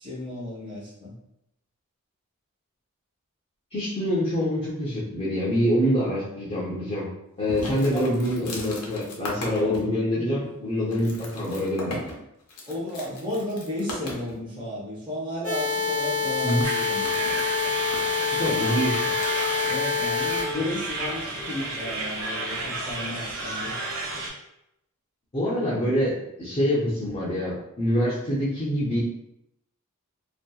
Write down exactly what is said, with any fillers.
Senin olmalı gerçekten. Hiç duymamış olmama çok teşekkür ederim. Ya. Bir onu da araştıracağım, bulacağım. Ee, sen de bana bunun adını ver. Ben sana onu göndereceğim. Bunun adını mutlaka bana gönder. Olur abi. Bu arada beş sene olmuş abi. Şu an hala aktif olarak devam ediyor. Çok iyi. Evet yani. beş sene Bu aralar böyle şey yapasım var ya. Üniversitedeki gibi